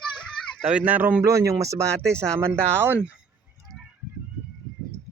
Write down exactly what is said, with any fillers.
Tawid ng Romblon, yung Masbate sa Mandaon.